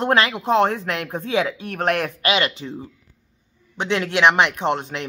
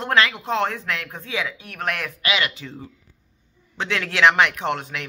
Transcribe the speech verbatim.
When I ain't gonna call his name because he had an evil ass attitude. But then again, I might call his name